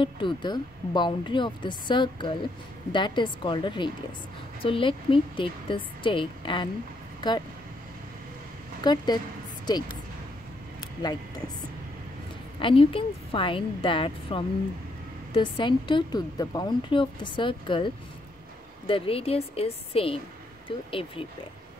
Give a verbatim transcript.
to the boundary of the circle, that is called a radius. So let me take the stick and cut cut the sticks like this, and you can find that from the center to the boundary of the circle the radius is same to everywhere.